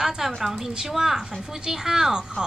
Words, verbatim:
ก็จะร้องเพลงชื่อว่าฝันฟู่จี้ห้าวขอ